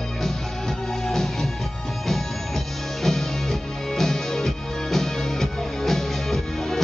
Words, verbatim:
(no speech)